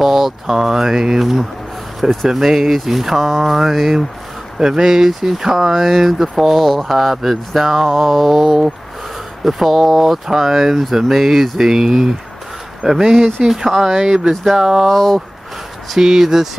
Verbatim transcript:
football time. It's amazing time. Amazing time. The fall happens now. The fall time's amazing. Amazing time is now. See the